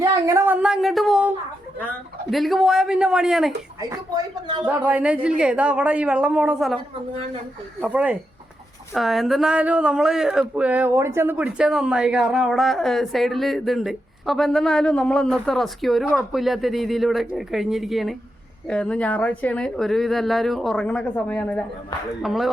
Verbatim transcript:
ഞാൻ അങ്ങനെ വന്നാ അങ്ങോട്ട് പോവും. ഇതിലേക്ക് പോയാ പിന്നെ പണിയാണ്. ഇതാ ഡ്രൈനേജിലേക്ക് ഇതാ അവിടെ ഈ വെള്ളം പോണ സ്ഥലം. അപ്പോഴേ എന്തെന്നായാലും നമ്മള് ഓടിച്ചെന്ന് പിടിച്ചത് നന്നായി. കാരണം അവിടെ സൈഡിൽ ഇതുണ്ട്. അപ്പോൾ എന്തെന്നായാലും നമ്മൾ ഇന്നത്തെ റെസ്ക്യൂ ഒരു കുഴപ്പമില്ലാത്ത രീതിയിലൂടെ കഴിഞ്ഞിരിക്കുകയാണ്. ഇന്ന് ഞായറാഴ്ചയാണ്, ഒരുവിധം എല്ലാവരും ഉറങ്ങണൊക്കെ സമയമാണ് അല്ലേ. നമ്മൾ